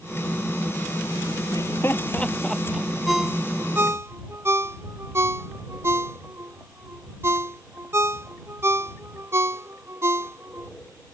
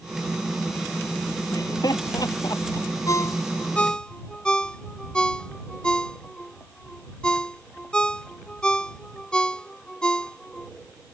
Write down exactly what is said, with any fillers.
(no speech)